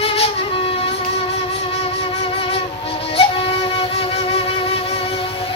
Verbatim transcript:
(no speech)